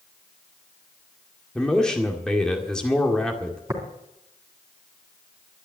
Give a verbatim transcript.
The motion of beta is more rapid.